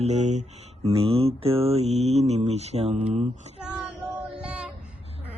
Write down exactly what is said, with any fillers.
నీతో ఈ నిమిషం